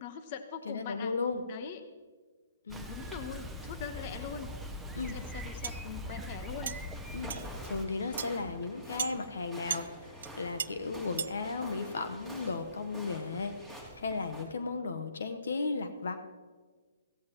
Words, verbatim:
Nó hấp dẫn vô Cho cùng nên là bạn mua ạ. luôn. Đấy, đúng rồi, chốt đơn lẹ luôn, đi sần sần sật, ừm, quẹt thẻ luôn. Ừm. Thường thì nó sẽ là những cái mặt hàng nào? Là, kiểu, quần áo, mỹ phẩm, đồ công nghệ hay là những cái món đồ trang trí lặt vặt?